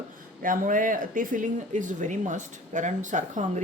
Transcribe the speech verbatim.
त्यामुळे ते feeling is very must, कारण सारखं हंग्री